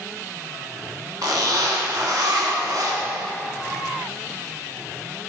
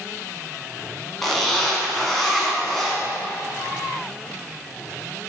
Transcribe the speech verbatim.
(no speech)